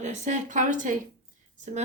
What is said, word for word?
Let's say clarity. So